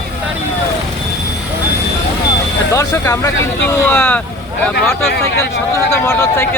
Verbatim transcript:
দর্শক আমরা কিন্তু মোটরসাইকেল শত শত মোটরসাইকেল